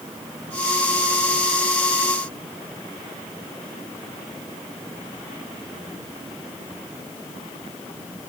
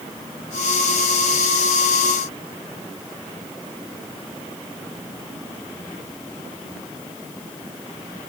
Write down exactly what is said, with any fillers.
(no speech)